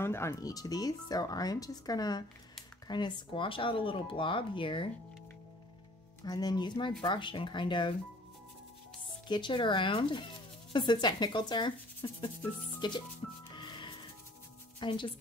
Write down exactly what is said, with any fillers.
on each of these. So I'm just gonna kind of squash out a little blob here and then use my brush and kind of sketch it around. That's a technical term. Sketch it. And just